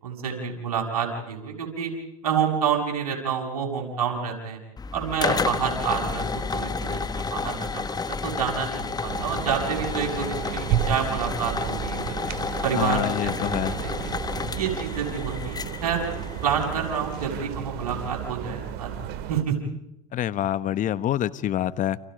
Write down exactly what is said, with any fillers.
उनसे भी मुलाकात नहीं हुई क्योंकि मैं होम टाउन भी नहीं रहता हूँ, वो होम टाउन रहते हैं और मैं बाहर काम करता हूँ, किसी शहर के बाहर रहता हूँ, तो जाना नहीं हो पाता और जाते भी तो एक-दो दिन के लिए कि क्या मुलाकात होगी, परिवार हाँ, ये तो है। ये चीज़ें भी होती हैं। खैर प्लान कर रहा हूँ जल्दी कहूँ मुलाकात हो जाए साथ में। अरे वाह! बढ़िया, बहुत अच्छी बात है।